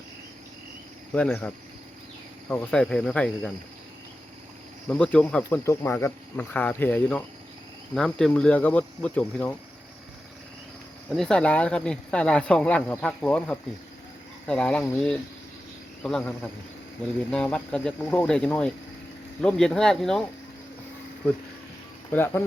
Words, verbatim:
เพื่อนนะครับเขาก็ใส่แพไม้ไผ่คือกันมันบ่จมครับฝนตกมาก็มันคาแพอยู่เนาะน้ำเต็มเรือก็บ่บ่จมพี่น้องอันนี้ศาลาครับนี่ศาลาสองหลังครับพักร้อนครับนี่ศาลาหลังนี้กำลังทำครับบริเวณหน้าวัดก็จะโล่งๆได้จะน้อยลมเย็นขนาดพี่น้องเวลา